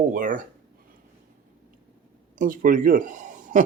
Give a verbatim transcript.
There. That was pretty good.